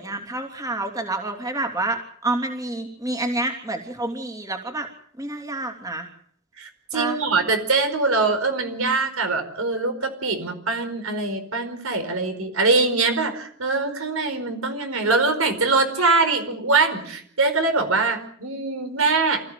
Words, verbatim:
เงี้ยเท่าเขาแต่เราเอาแค่แบบว่าอ๋อมันมีมีอันเนี้ยเหมือนที่เขามีเราก็แบบไม่น่ายากนะจริงเหรอแต่เจ๊ดูแล้วเออมันยากอะแบบเออลูกกะปิมาปั้นอะไรปั้นใส่อะไรดีอะไรอย่างเงี้ยแบบเออข้างในมันต้องยังไงแล้วลูกไหนจะรสชาติดิคุณอ้วนเจ๊ก็เลยบอกว่าอืมแม่